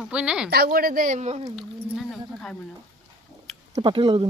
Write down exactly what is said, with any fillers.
ପୁଇ ନେ ତା गोड़े दे ना ना खाइबो न तो पाटी लग